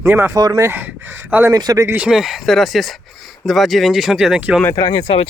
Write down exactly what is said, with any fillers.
nie ma formy, ale my przebiegliśmy, teraz jest dwa dziewięćdziesiąt jeden kilometra, niecałe